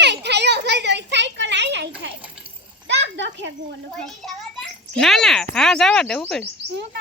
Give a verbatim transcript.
ના ના હા જવા દે ઉપર